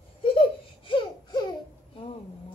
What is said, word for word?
Oh.